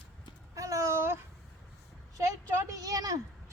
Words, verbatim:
Hello. Say cho đi yên à.